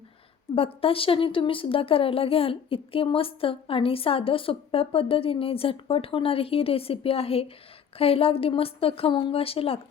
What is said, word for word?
बघताच क्षणी तुम्ही सुद्धा करायला घ्याल इतके मस्त आणि साधं सोप्या पद्धतीने झटपट होणारी ही रेसिपी आहे. खायला अगदी मस्त खमंग असे लागते.